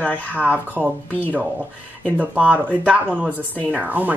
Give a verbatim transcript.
I have called Beetle in the bottle. That one was a stainer. Oh my